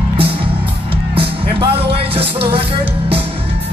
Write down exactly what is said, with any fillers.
And by the way, just for the record,